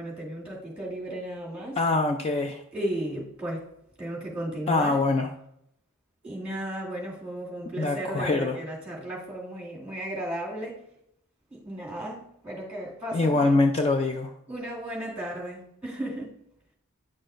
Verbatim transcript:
Tenía un ratito libre nada más. Ah, ok. Y pues tengo que continuar. Ah, bueno. Y nada, bueno, fue, fue un placer. De acuerdo. La charla fue muy, muy agradable. Y nada, espero que pase. Igualmente lo digo. Una buena tarde.